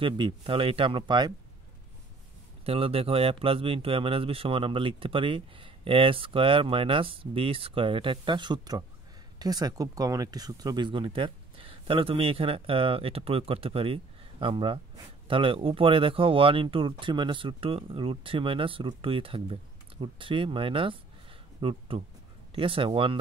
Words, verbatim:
যে বি, তাহলে এটা আমরা পাই। তাহলে দেখো এ প্লাস বি ইন্টু এ মাইনাস বি সমান আমরা লিখতে পারি এ স্কোয়ার মাইনাস বি স্কোয়ার। এটা একটা সূত্র, ঠিক আছে, খুব কমন একটি সূত্র বীজগণিতের। তাহলে তুমি এখানে এটা প্রয়োগ করতে পারি আমরা। তাহলে উপরে দেখো one into root three minus root two, root three minus root two ই থাকবে, root three minus root two, ঠিক আছে, ওয়ান